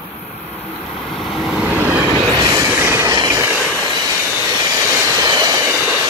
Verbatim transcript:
(no speech)